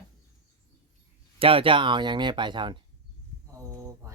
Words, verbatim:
เจ้าเจ้าเอาอย่างนี้ไปเช้า